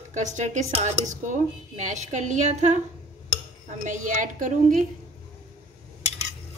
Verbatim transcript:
Custard के साथ इसको मैश कर लिया था। अब मैं ये ऐड करूँगी।